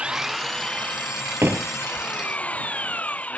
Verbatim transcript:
(no speech)